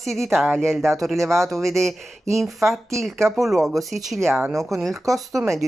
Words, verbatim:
d'Italia. Il dato rilevato vede infatti il capoluogo siciliano con il costo medio